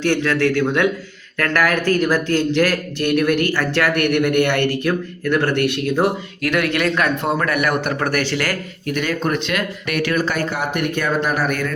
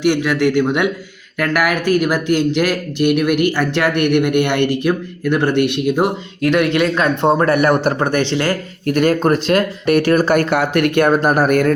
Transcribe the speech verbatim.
അഞ്ചാം തീയതി മുതൽ രണ്ടായിരത്തി ഇരുപത്തി അഞ്ച് ജനുവരി അഞ്ചാം തീയതി വരെ ആയിരിക്കും എന്ന് പ്രതീക്ഷിക്കുന്നു. ഇതൊരിക്കലും കൺഫേംഡ് അല്ല ഉത്തർപ്രദേശിലെ. ഇതിനെക്കുറിച്ച് ഡേറ്റുകൾക്കായി കാത്തിരിക്കാമെന്നാണ് അറിയുന്നത്.